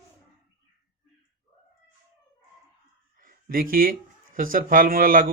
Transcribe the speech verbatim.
देखिए sir formula लागू